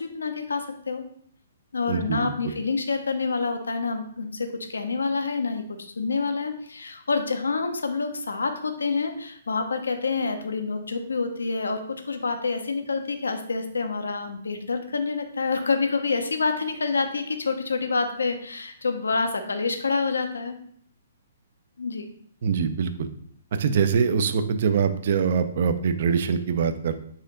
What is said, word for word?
चुप बना के खा सकते हो और ना बिल्कुल, अपनी बिल्कुल। फीलिंग शेयर करने वाला होता है, ना हम हमसे कुछ कहने वाला है, ना ही कुछ सुनने वाला है। और जहाँ हम सब लोग साथ होते हैं, वहाँ पर कहते हैं थोड़ी नोक-झोंक भी होती है और कुछ-कुछ बातें ऐसी निकलती है कि हँसते-हँसते हमारा पेट दर्द करने लगता है और कभी-कभी ऐसी बातें निकल जाती है कि छोटी-छोटी बात पे जो बड़ा-सा कलेश खड़ा हो जाता है। जी। जी, बिल्कुल। अच्छा, जैसे उस वक़्त जब आप जब आप अपनी ट्रेडिशन की बात कर